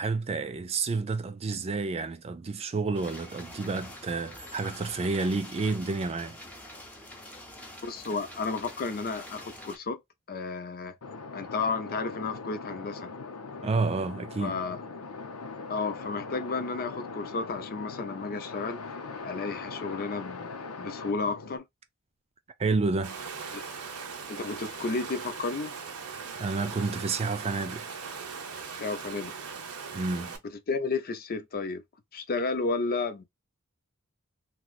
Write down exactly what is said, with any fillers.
حابب تق- الصيف ده تقضيه ازاي؟ يعني تقضيه في شغل ولا تقضيه بقى ت- حاجة ترفيهية ليك؟ ايه الدنيا معاك؟ بص، هو انا بفكر ان انا اخد كورسات. آه انت انت عارف ان انا في كليه هندسه. اه اه ف اكيد. اه فمحتاج بقى ان انا اخد كورسات عشان مثلا لما اجي اشتغل الاقي شغلانه ب- بسهوله اكتر. حلو ده. انت كنت في كليه ايه؟ فكرني. انا كنت في سياحة وفنادق. سياحه وفنادق. امم. كنت بتعمل ايه في الصيف؟ طيب كنت بتشتغل ولا